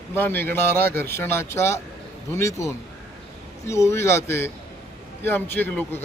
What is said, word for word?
निघणारा घर्षणाच्या धुनीतून ती ओवी गाते ती आमची एक लोक